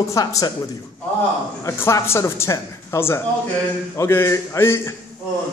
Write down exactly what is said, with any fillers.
clap set with you. Ah. A clap set of ten. How's that? Okay. Okay. I. Oh.